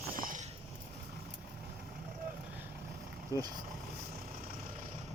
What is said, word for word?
Dur.